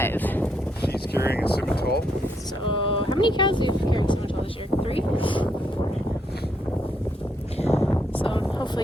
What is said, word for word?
She's carrying a Simmental. So, how many cows have you carried Simmental this year? Three? So, hopefully